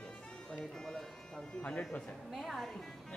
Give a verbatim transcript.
पण हे तुम्हाला सांगतो हंड्रेड पर्सेंट मैं आ रही हूँ.